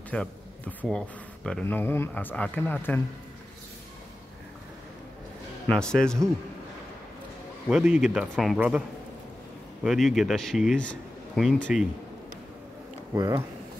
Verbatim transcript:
Tep the fourth, better known as Akhenaten. Now says who? Where do you get that from, brother? Where do you get that she is Queen T? Well,